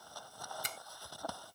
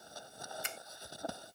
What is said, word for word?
(no speech)